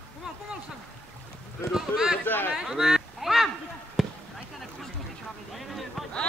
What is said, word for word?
Kom op, kom op, Sam. Kom op, kom op.